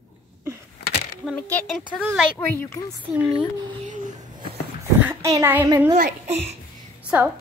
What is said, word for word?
Let me get into the light where you can see me. And I am in the light. So,